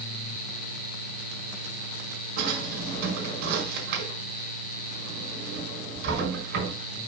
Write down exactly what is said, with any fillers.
(no speech)